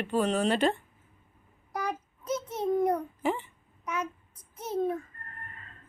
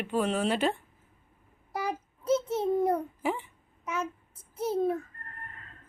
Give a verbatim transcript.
പോന്നു എന്നിട്ട്